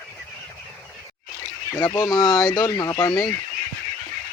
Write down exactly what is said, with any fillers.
Yan na po mga idol, mga farming.